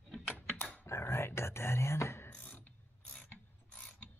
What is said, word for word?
All right, got that in.